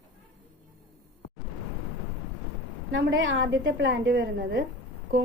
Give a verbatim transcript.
നമ്മുടെ ആദ്യത്തെ പ്ലാന്റ് വരുന്നത്